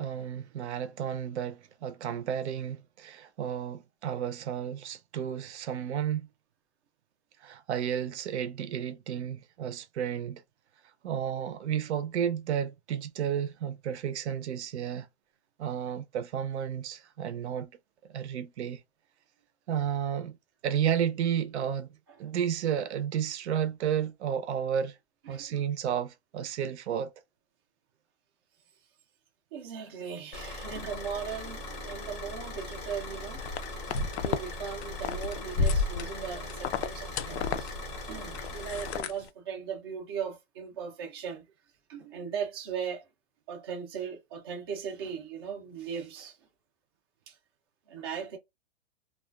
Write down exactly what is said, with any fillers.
um, marathon, but uh, comparing uh, ourselves to someone else edi- editing a sprint. Uh, we forget that digital uh, perfection is a uh, performance and not a replay. Uh, reality, uh, this uh, disrupted uh, our uh, scenes of uh, self worth. Exactly. And the modern and the more digital, you know, we become, the more we just losing our acceptance of flaws. You know, we must protect the beauty of imperfection, and that's where authentic authenticity, you know, lives. And I think